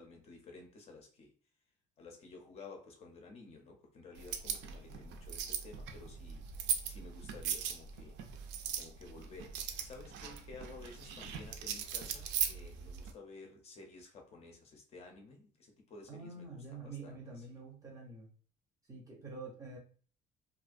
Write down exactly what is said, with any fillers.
totalmente diferentes a las que, a las que yo jugaba pues cuando era niño, ¿no? Porque en realidad como que me alejé mucho de este tema, pero sí, sí me gustaría como que, como que volver. ¿Sabes qué, qué hago a veces también aquí en mi casa? Eh, me gusta ver series japonesas, este anime, ese tipo de series me Ah, ya, gustan a mí, a mí bastante, también me sí. gusta el anime. Sí, que, pero eh,